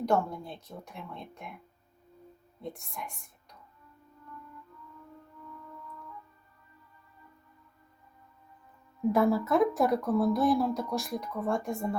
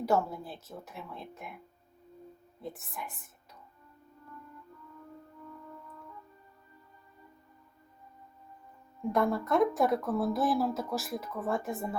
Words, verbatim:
повідомлення, які отримуєте від Всесвіту. Дана карта рекомендує нам також слідкувати за